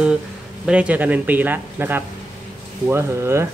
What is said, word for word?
ไม่ได้เจอกันเป็นปีแล้วนะครับหัวเหอ